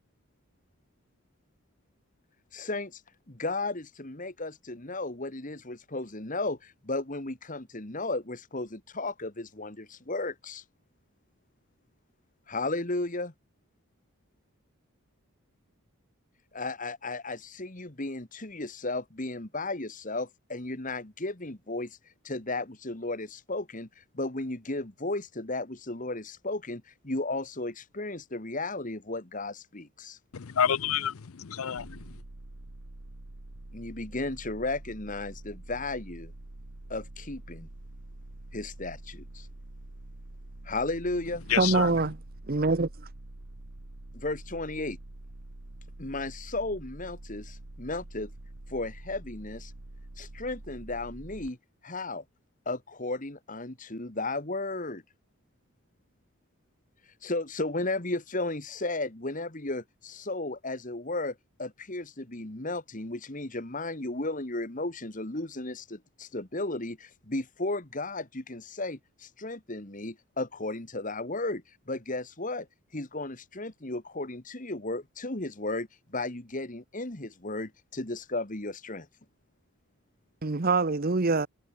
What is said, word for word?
Saints, God is to make us to know what it is we're supposed to know, but when we come to know it, we're supposed to talk of his wondrous works. Hallelujah. I, I, I see you being to yourself, being by yourself, and you're not giving voice to that which the Lord has spoken. But when you give voice to that which the Lord has spoken, you also experience the reality of what God speaks. Hallelujah. Come on. And you begin to recognize the value of keeping his statutes. Hallelujah. Yes, sir. Verse twenty-eight. My soul melteth, melteth for heaviness. Strengthen thou me. How? According unto thy word. So, so whenever you're feeling sad, whenever your soul, as it were, appears to be melting, which means your mind, your will, and your emotions are losing its st- stability, before God, you can say, strengthen me according to thy word. But guess what? He's going to strengthen you according to your word, to his word, by you getting in his word to discover your strength. Hallelujah.